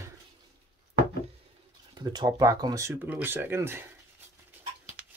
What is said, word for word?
Put the top back on the super glue a second.